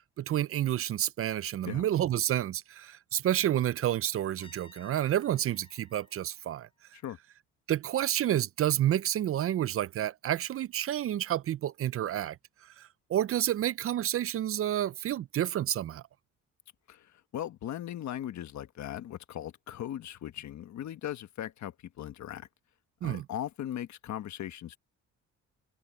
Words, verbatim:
between English and Spanish in the yeah. middle of a sentence, especially when they're telling stories or joking around, and everyone seems to keep up just fine. Sure. The question is, does mixing language like that actually change how people interact, or does it make conversations uh, feel different somehow? Well, blending languages like that, what's called code switching, really does affect how people interact. Uh, it Hmm. often makes conversations